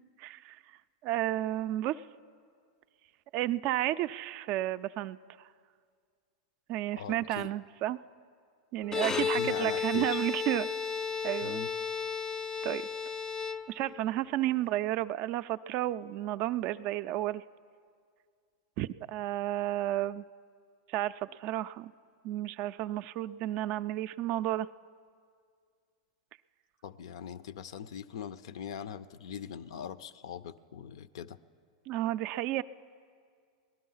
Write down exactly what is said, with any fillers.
آه، بص، انت عارف آه، بسنت؟ هي اه سمعت اكيد. عنها صح؟ يعني اكيد هي دي حكيت لك عنها قبل كده. ايوه. طيب، مش عارفه، انا حاسه ان هي متغيره بقالها فتره والموضوع مبقاش زي الاول. آه، مش عارفه بصراحه. مش عارفه المفروض ان انا اعمل ايه في الموضوع ده. طب يعني انت بسنت دي كل ما بتكلميني عنها بتقولي لي دي من اقرب صحابك وكده. اه، دي حقيقه.